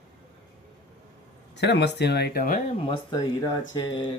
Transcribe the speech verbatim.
છે ને મસ્તીનો આઈટમ હે, મસ્ત હીરા છે,